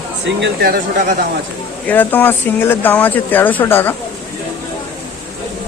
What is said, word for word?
Single তেরোশো টাকা দাম আছে। এটা তোমার সিঙ্গেলের দাম আছে তেরোশো টাকা।